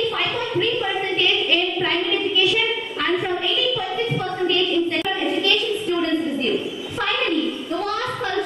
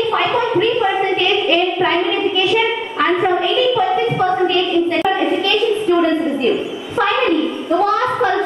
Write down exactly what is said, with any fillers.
five point three percent in primary education and from eighteen point six percent in secondary education students received. Finally, the vast culture